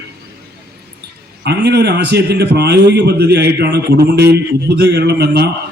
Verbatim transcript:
അങ്ങനെ ഒരു ആശയത്തിന്റെ പ്രായോഗിക പദ്ധതിയായിട്ടാണ് കൊടുമുണ്ടയിൽ ഉദ്ബുദ്ധ കേരളം എന്ന